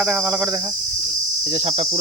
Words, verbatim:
দেখা ভালো করে দেখা এই যে সাপটা পুরো